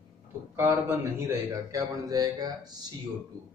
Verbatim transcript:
तो कार्बन नहीं रहेगा, क्या बन जाएगा सी ओ टू।